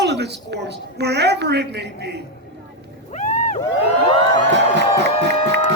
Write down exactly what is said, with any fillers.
all of its forms, wherever it may be.